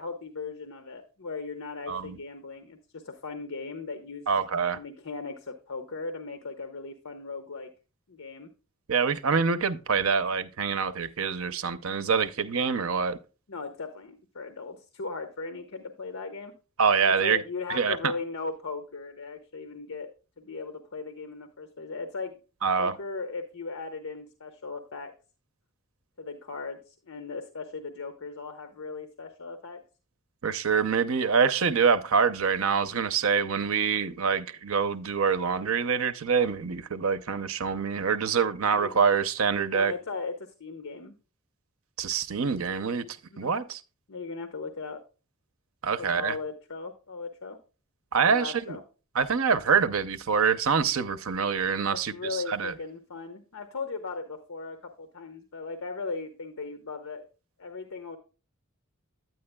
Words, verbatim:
healthy version of it where you're not actually um, gambling. It's just a fun game that uses okay. the mechanics of poker to make like a really fun roguelike game. Yeah, we. I mean, we could play that like hanging out with your kids or something. Is that a kid game or what? No, it's definitely for adults. It's too hard for any kid to play that game. Oh yeah, so you'd have yeah. to really know poker to actually even get to be able to play the game in the first place. It's like uh, poker if you added in special effects to the cards, and especially the jokers all have really special effects. For sure. Maybe I actually do have cards right now. I was gonna say when we like go do our laundry later today, maybe you could like kind of show me, or does it not require a standard deck? It's a it's a Steam game. It's a Steam game. What? Are you t- what? You're gonna have to look it up. Okay. Alitro. Alitro. I actually, I think I've heard of it before. It sounds super familiar, unless you've just said it. Really fun. I've told you about it before a couple of times, but like I really think that you'd love it. Everything will.